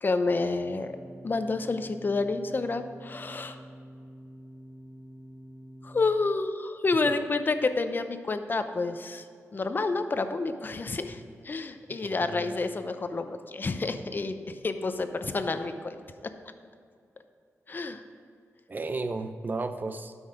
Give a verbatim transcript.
que me mandó solicitud en Instagram. Y me di cuenta que tenía mi cuenta, pues, normal, ¿no? Para público y así. Y a raíz de eso mejor lo bloqueé y, y puse personal mi cuenta. Ey, no, pues